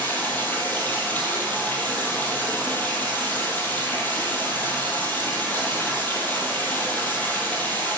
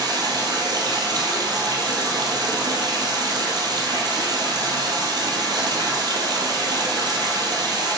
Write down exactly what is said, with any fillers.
(no speech)